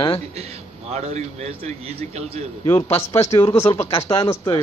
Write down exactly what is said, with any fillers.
ಮಾಡೋರಿಗೆ ಮೇಸ್ತ್ರಿಗೆ ಈಜಿ ಕೆಲಸ ಇದು. ಇವ್ರು ಫಸ್ಟ್ ಫಸ್ಟ್ ಇವ್ರಿಗೂ ಸ್ವಲ್ಪ ಕಷ್ಟ ಅನಿಸ್ತು.